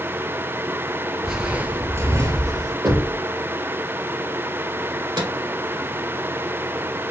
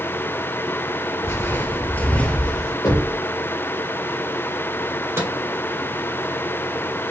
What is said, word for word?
(no speech)